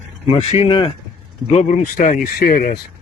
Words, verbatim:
Машина в доброму стані, ще раз.